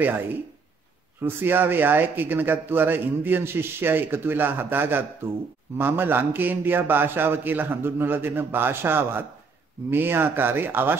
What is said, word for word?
යයි රුසියාවේ ආයෙක් ඉගෙන ගත්තු අර ඉන්දියන් ශිෂ්‍යයයි එකතු වෙලා හදාගත්තු මම ලංකේන්දියා භාෂාව කියලා හඳුන්වලා දෙන භාෂාවත් මේ ආකාරයේ අවශ්‍ය